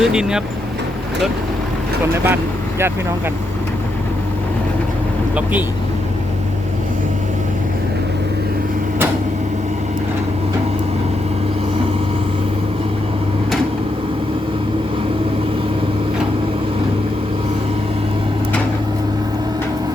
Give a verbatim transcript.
ซื้อดินครับรถคนในบ้านญาติพี่น้องกันล็อกกี้